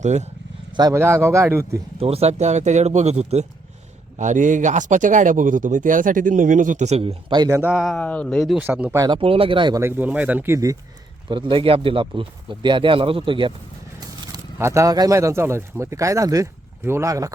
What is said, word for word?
तर साहेबाच्या आगाव गाडी होती तोवर साहेब त्या त्याच्याकडे बघत होतं आणि आसपासच्या गाड्या बघत होतं म्हणजे त्यासाठी ते नवीनच होतं सगळं. पहिल्यांदा लय दिवसातनं पहिला पळवला की रायबाला एक दोन मैदान केली परत लय गॅप दिला आपण मग द्या देणारच होतं गॅप. आता काय मैदान चालू आहे मग ते काय झालं ह्यो लागला